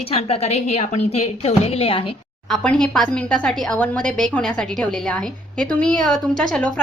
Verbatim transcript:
छान प्रकारे हे आपण इथे ठेवलेले आहे। आपण हे पाच मिनिटांसाठी ओव्हन मध्ये बेक होण्यासाठी ठेवलेले आहे। हे तुम्ही तुमच्या शॅलो फ्राय